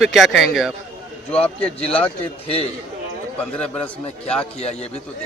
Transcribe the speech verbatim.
पे क्या कहेंगे आप? जो आपके जिला के थे पंद्रह बरस में क्या किया ये भी तो